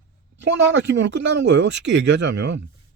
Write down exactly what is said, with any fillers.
폰 하나 키면 끝나는 거예요. 쉽게 얘기하자면.